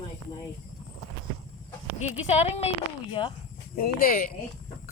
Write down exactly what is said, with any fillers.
Mais, mais. Gigisaring may luya? Hindi.